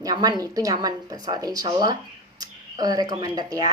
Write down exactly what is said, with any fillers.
nyaman, itu nyaman pesawat, insya Allah uh, recommended ya.